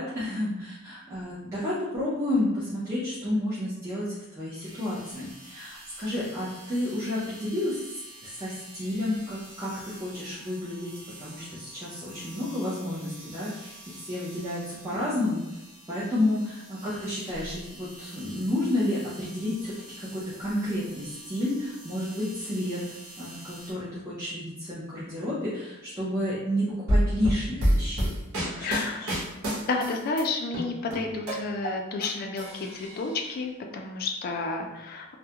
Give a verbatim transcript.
Э, Давай попробуем посмотреть, что можно сделать в твоей ситуации. Скажи, а ты уже определилась со стилем, как, как ты хочешь выглядеть? Потому что сейчас очень много возможностей, да, и все выделяются по-разному. Поэтому, а, как ты считаешь, вот нужно ли определить все-таки какой-то конкретный стиль, может быть, цвет, а, который ты хочешь видеть в своем гардеробе, чтобы не покупать лишних вещей? Как считаешь? Да, ты знаешь, мне не подойдут э, точно мелкие цветочки, потому что